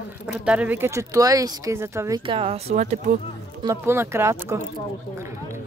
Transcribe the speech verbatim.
Protože víte, čo to je, keď za to víka a sú na typu na plno krátko.